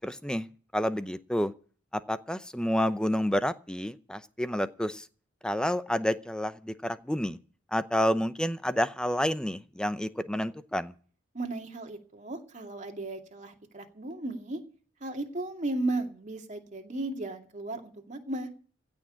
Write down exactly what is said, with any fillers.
Terus nih, kalau begitu, apakah semua gunung berapi pasti meletus kalau ada celah di kerak bumi? Atau mungkin ada hal lain nih yang ikut menentukan? Mengenai hal itu, kalau ada celah di kerak bumi, hal itu memang bisa jadi jalan keluar untuk magma.